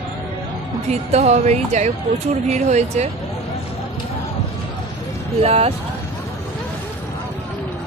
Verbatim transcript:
ভিড় তো হবেই, যাই হোক প্রচুর ভিড় হয়েছে লাস্ট